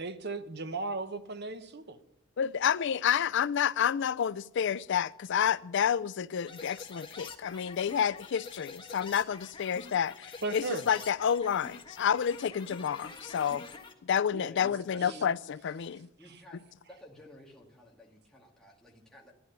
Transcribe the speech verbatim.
They took Jamar over Penei Sewell. But I mean, I I'm not I'm not going to disparage that because I that was a good excellent pick. I mean, they had the history, so I'm not going to disparage that. For it's sure. Just like that O line. I would have taken Jamar, so that wouldn't that would have been no question for me.